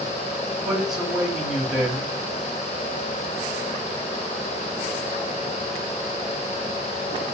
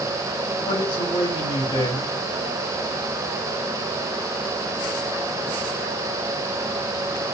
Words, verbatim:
But it's awakening you then.